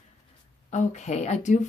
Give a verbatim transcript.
Okay, I do